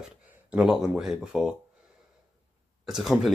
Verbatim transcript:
and a lot of them were here before. It's a completely